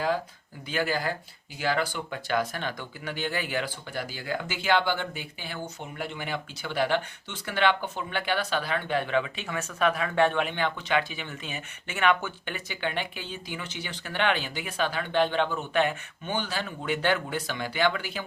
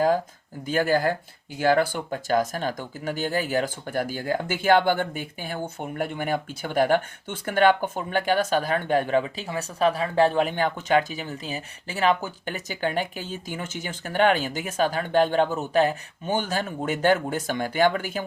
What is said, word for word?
दिया गया है ग्यारह सौ पचास है ना, तो कितना दिया गया ग्यारह सौ पचास दिया गया। अब देखिए आप अगर देखते हैं वो फॉर्मूला जो मैंने आप पीछे बताया था, तो उसके अंदर आपका फॉर्मूला क्या था, साधारण ब्याज बराबर, ठीक, हमेशा साधारण ब्याज वाले में आपको चार चीज़ें मिलती हैं, लेकिन आपको पहले चेक करना है कि ये तीनों चीज़ें उसके अंदर आ रही हैं। देखिए साधारण ब्याज बराबर होता है मूलधन गुणे दर गुणे समय। तो यहाँ पर देखिए